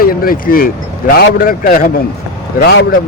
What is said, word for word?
இன்றைக்கு திராவிடர் கழகமும் திராவிட